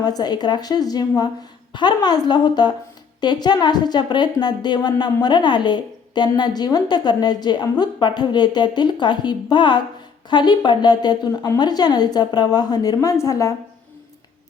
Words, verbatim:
नावाचा एक राक्षस जेव्हा फार माजला होता, त्याच्या नाशाच्या प्रयत्नात देवांना मरण आले. त्यांना जिवंत करण्यास जे अमृत पाठवले त्यातील काही भाग खाली पडला. त्यातून अमरजा नदीचा प्रवाह निर्माण झाला.